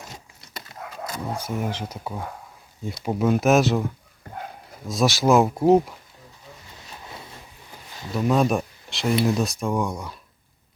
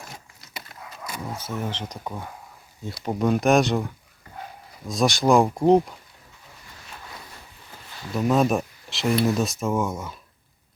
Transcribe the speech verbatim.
Це я вже тако їх побентежив. Зайшла в клуб, до меда ще й не доставала.